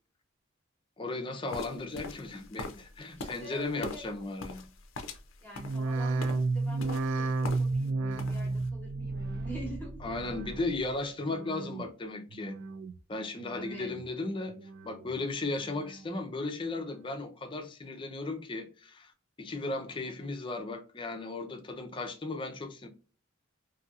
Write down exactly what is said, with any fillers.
Orayı nasıl havalandıracağım ki hocam? Pencere mi yapacağım bu arada? Yani havalandırmak da ben bir yerde kalır mıyım emin değilim. Aynen, bir de iyi araştırmak lazım bak demek ki. Ben şimdi hadi evet. gidelim dedim de bak böyle bir şey yaşamak istemem. Böyle şeylerde ben o kadar sinirleniyorum ki iki gram keyfimiz var bak, yani orada tadım kaçtı mı ben çok sinir.